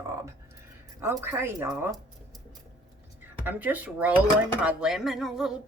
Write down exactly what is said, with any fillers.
job. Okay, y'all. I'm just rolling my lemon a little